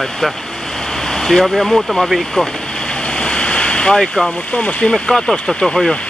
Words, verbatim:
Että siinä on vielä muutama viikko aikaa, mutta tuommoista ihme katosta tuohon jo